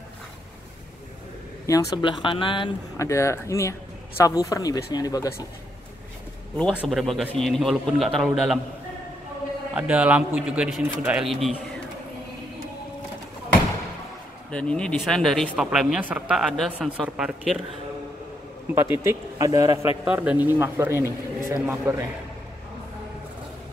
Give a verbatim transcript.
Yang sebelah kanan ada ini ya, subwoofer nih biasanya di bagasi. Luas sebenarnya bagasinya ini walaupun nggak terlalu dalam. Ada lampu juga di sini sudah L E D. Dan ini desain dari stop lampnya serta ada sensor parkir empat titik, ada reflektor dan ini mufflernya nih, desain mufflernya.